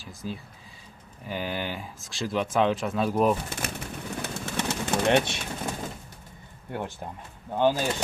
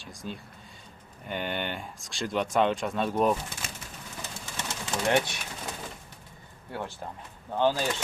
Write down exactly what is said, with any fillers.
z nich e, skrzydła cały czas nad głową. To leci. Wychodź tam. No one jeszcze